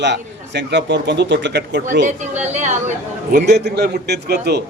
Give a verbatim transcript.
ಶಂಕರಪ್ಪ ಅವ್ರು ಬಂದು ತೊಟ್ಲು ಕಟ್ಕೊಟ್ರು, ಒಂದೇ ತಿಂಗಳಲ್ಲಿ ಮುಟ್ಟೆತ್ಕೊತು.